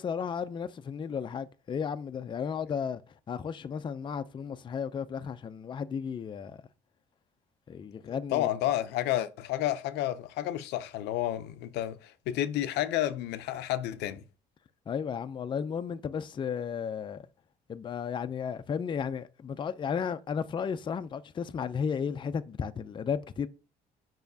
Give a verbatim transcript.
اروح ارمي نفسي في النيل ولا حاجه، ايه يا عم ده؟ يعني انا اقعد أ- اخش مثلا معهد فنون مسرحيه وكده في الاخر عشان واحد يجي آه، يغني طبعا وبتاع. ده حاجة حاجة حاجة حاجة مش صح، اللي هو انت بتدي حاجة من حق حد تاني. ايوه يا عم والله. المهم انت بس آه، يبقى يعني فاهمني، يعني ما تقعد، يعني انا انا في رايي الصراحه ما تقعدش تسمع اللي هي ايه الحتت بتاعت الراب كتير.